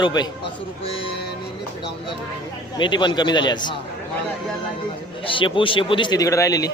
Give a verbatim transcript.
रुपये पाचशे रुपये डाऊन झाले. मेथी पण कमी झाली आज. शेपू शेपू दिसते तिकडे राहिलेली.